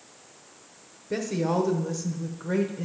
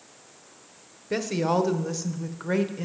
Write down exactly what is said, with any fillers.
Bessie Alden listened with great interest.